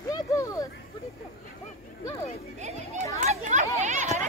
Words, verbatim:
Bagus. Good.